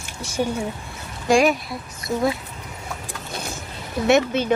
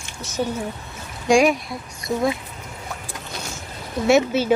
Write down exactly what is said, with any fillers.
इसे लगे सुबह वेब वीडियो